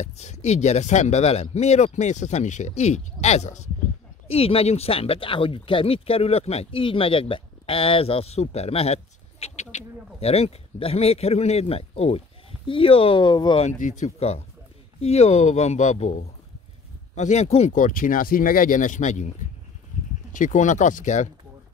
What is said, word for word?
mehetsz. Így gyere szembe velem. Miért ott mész, azt nem is ér. Így, ez az. Így megyünk szembe. Ahogy kell, mit kerülök meg? Így megyek be. Ez az, szuper, mehetsz. Gyerünk, de miért kerülnéd meg? Úgy. Jó van, Cicuka. Jó van, babó. Az ilyen kunkort csinálsz, így meg egyenes megyünk. Csikónak az kell.